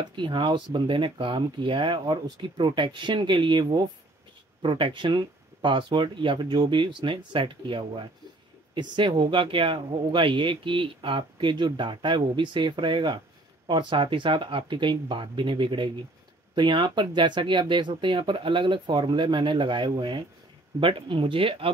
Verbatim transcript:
कि हाँ उस बंदे ने काम किया है और उसकी प्रोटेक्शन के लिए वो प्रोटेक्शन पासवर्ड या फिर जो भी उसने सेट किया हुआ है। इससे होगा क्या, होगा ये कि आपके जो डाटा है वो भी सेफ रहेगा और साथ ही साथ आपकी कहीं बात भी नहीं बिगड़ेगी। तो यहाँ पर जैसा कि आप देख सकते हैं यहाँ पर अलग अलग फॉर्मूले मैंने लगाए हुए हैं, बट मुझे अब